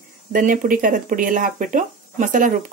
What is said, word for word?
ಧನ್ಯ ಪುಡಿ ಖಾರದ ಪುಡಿ ಎಲ್ಲ ಹಾಕ್ಬಿಟ್ಟು ಮಸಾಲ ರುಬ್ಕೊಂಡು